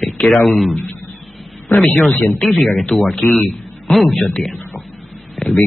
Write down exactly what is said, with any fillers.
que era un, una misión científica que estuvo aquí mucho tiempo. El Big